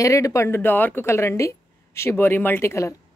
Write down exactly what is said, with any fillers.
నేరేడు పండు dark colour అండి, షిబోరి మల్టీ కలర్.